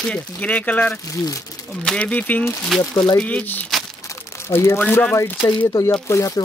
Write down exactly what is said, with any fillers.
grey colour जी, baby pink, ये आपको light, और ये पूरा वाइट चाहिए तो ये आपको यहाँ पे